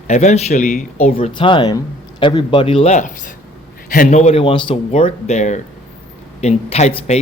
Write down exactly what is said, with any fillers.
Eventually, over time, everybody left, and nobody wants to work there in tight space.